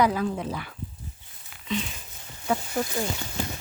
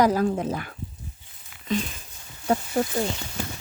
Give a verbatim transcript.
Walang dala. Takot eh.